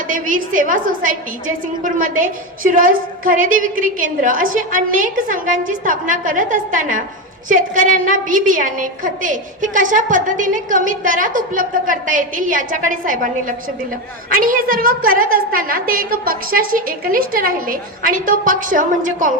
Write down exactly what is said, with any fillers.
वीर सेवा सोसायटी, जयसिंगपूरमध्ये शिरोळ खरेदी विक्री केंद्र असे अनेक संघांची स्थापना करत असताना शेतकऱ्यांना बी बियाणे खते हे कशा पद्धतीने कमी दरात उपलब्ध करता येतील याच्याकडे साहेबांनी लक्ष दिलं आणि हे सर्व करत असताना ते एक पक्षाशी एकनिष्ठ राहिले आणि तो पक्ष म्हणजे काँग्रेस।